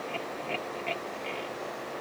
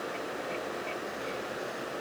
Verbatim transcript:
(no speech)